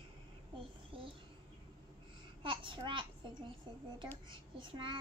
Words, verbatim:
You see? That's right, said Missus Little. She smiled.